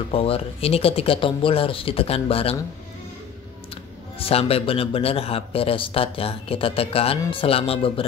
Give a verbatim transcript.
power. Ini ketika tombol harus ditekan bareng sampai benar-benar H P restart ya. Kita tekan selama beberapa